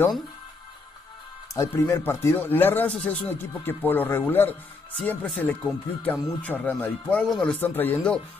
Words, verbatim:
al primer partido. La Real Sociedad es un equipo que por lo regular siempre se le complica mucho a Real Madrid. Por algo no lo están trayendo